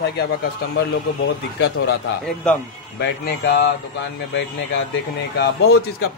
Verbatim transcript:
था कि अब कस्टमर लोग को बहुत दिक्कत हो रहा था, एकदम बैठने का, दुकान में बैठने का, देखने का, बहुत चीज का